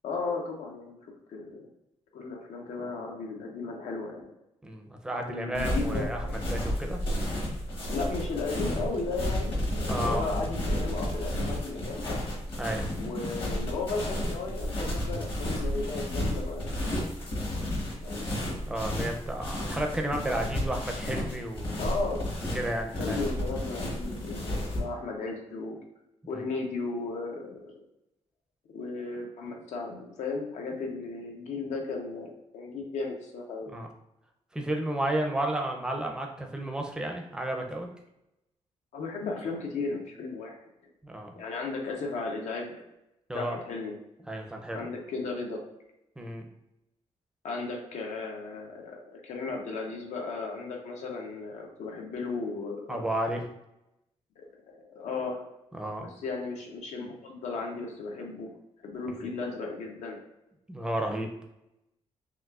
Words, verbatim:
آه طبعًا يعني شُفت كل الأفلام تقريبًا العربي القديمة الحلوة يعني. إمم، أفلام عادل إمام وأحمد زكي وكده؟ لأ مش القديم أوي ده يعني، اللي هو آه، عادل إمام أو عادل إمام، أيوه. واللي هو بقى إن هو يقدم مثلًا أفلام زي بقى الجامدة بقى آه، اللي هي بتاع حاجات كريم عبد العزيز وأحمد حلمي آه، وكده يعني زمان. فيلم كمان مع أحمد عز و إمم، وهنيدي و ومحمد سعد فاهم، حاجات الجيل ده كان كان جيل جامد الصراحة أوي. آه. في فيلم معيّن معلّق معلّق معاك كفيلم مصري يعني، عجبك أوي؟ أنا باحب أفلام كتير مش فيلم واحد، آه، يعني عندك آسف على الإزعاج بتاع أحمد آه، حلمي، أيوه كان حلو. عندك كده رضا، إمم، عندك آه، كريم عبد العزيز بقى، عندك مثلا كنت بحب له أبو علي، اه آه، بس يعني مش مش المفضل عندي، بس بحبه بحب له الفيل الأزرق جدا. هو رهيب.